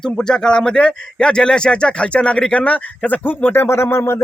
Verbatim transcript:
इथून पुढच्या काळामध्ये या जलाशयाच्या खालच्या नागरिकांना त्याचा खूप मोठ्या प्रमाणामध्ये